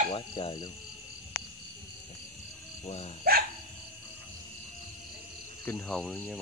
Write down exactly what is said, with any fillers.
quá trời luôn. Wow, kinh hồn luôn nha.